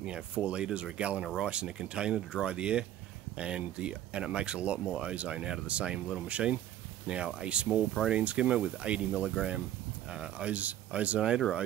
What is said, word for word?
you know, four litres or a gallon of rice in a container to dry the air, and the and it makes a lot more ozone out of the same little machine. Now a small protein skimmer with eighty milligram uh, oz ozonator or